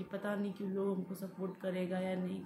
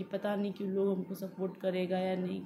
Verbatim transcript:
पता नहीं क्यों लोग हमको सपोर्ट करेगा या नहीं।